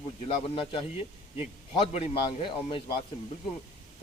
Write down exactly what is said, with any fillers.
वो जिला बनना चाहिए। ये एक बहुत बड़ी मांग है और मैं इस बात से बिल्कुल